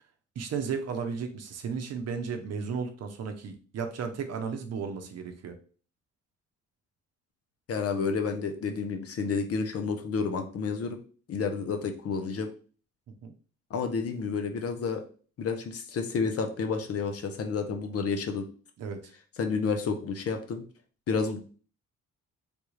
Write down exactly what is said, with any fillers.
İşten zevk alabilecek misin? Senin için bence mezun olduktan sonraki yapacağın tek analiz bu olması gerekiyor. Yani abi öyle, ben de dediğim gibi senin dediklerini şu an not alıyorum, aklıma yazıyorum. İleride zaten kullanacağım. Hı hı. Ama dediğim gibi böyle biraz da biraz şimdi stres seviyesi artmaya başladı yavaş yavaş. Sen de zaten bunları yaşadın. Evet. Sen de üniversite okudun, şey yaptın. Biraz